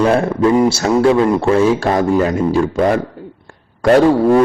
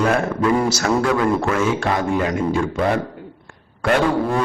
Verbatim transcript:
வெண் சங்கவெண் குலையை காதில் அணிந்திருப்பார். கரு